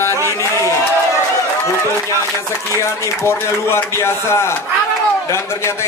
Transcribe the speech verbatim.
Ini butuhnya hanya sekian, impornya luar biasa. Dan ternyata